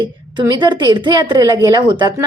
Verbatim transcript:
तुम्ही तर तीर्थयात्रेला गेला होतात ना,